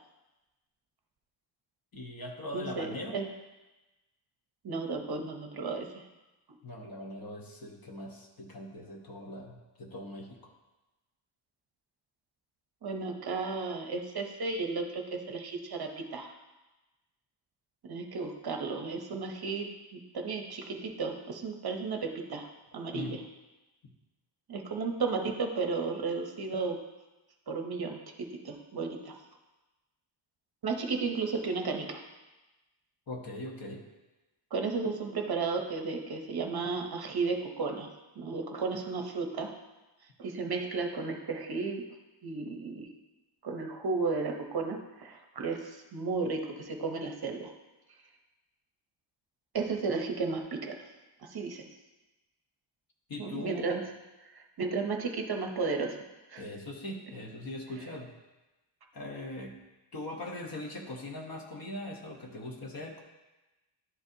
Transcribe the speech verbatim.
¿Y has probado el Ese, habanero? es- no, tampoco no, no he probado ese. No, el habanero es el que más picante es de todo la, de todo México. Bueno, acá es ese y el otro que es el ají charapita. Tienes que buscarlo. Es un ají también chiquitito. Es un- parece una pepita amarilla. Mm, Es como un tomatito, pero reducido por un millón, chiquitito, bolita. Más chiquito incluso que una canica. ok, ok. Con eso se hace un preparado que, de, que se llama ají de cocona, ¿no? El cocona es una fruta y se mezcla con este ají y con el jugo de la cocona y es muy rico que se come en la selva. Ese es el ají que más pica, así dicen. ¿Y ¿No? tú? Mientras, mientras más chiquito, más poderoso. Eso sí, eso sí he escuchado. Eh, ¿tú aparte del ceviche cocinas más comida? ¿Es algo que te gusta hacer?